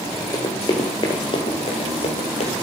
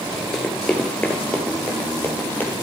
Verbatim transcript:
(no speech)